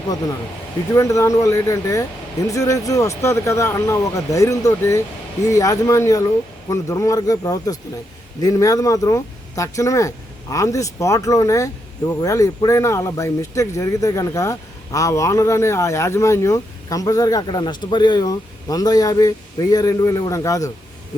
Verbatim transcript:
పోతున్నారు. ఇటువంటి దానివల్ల ఏంటంటే ఇన్సూరెన్స్ వస్తుంది కదా అన్న ఒక ధైర్యంతో ఈ యాజమాన్యాలు కొన్ని దుర్మార్గంగా ప్రవర్తిస్తున్నాయి. దీని మీద మాత్రం తక్షణమే ఆన్ ది స్పాట్లోనే ఒకవేళ ఎప్పుడైనా అలా బై మిస్టేక్ జరిగితే కనుక ఆ ఓనర్ అనే ఆ యాజమాన్యం కంపల్సరీగా అక్కడ నష్టపరిహారం వంద యాభై వెయ్యి రెండు వేలు ఇవ్వడం కాదు,